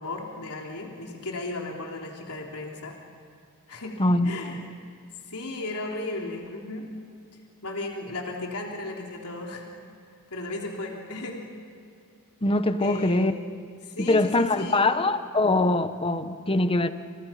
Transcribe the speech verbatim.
de alguien, ni siquiera iba, me acuerdo, la chica de prensa. Ay, no. Sí, era horrible. Ujú. Más bien, la practicante era la que hacía todo, pero también se fue. No te puedo creer. Eh, ¿Pero sí, sí, está sí, mal pago sí. o, o tiene que ver?